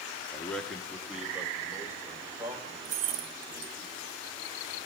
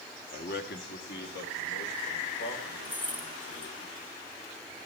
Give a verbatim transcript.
I reckon we'll see about the most on the top.